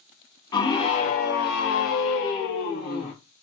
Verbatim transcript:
(no speech)